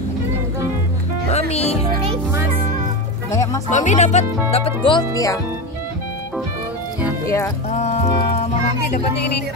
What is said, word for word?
Mami. Mas. Mas. Mami dapat dapat gold ya. Gold ya. Iya. Uh, Mami dapatnya ini.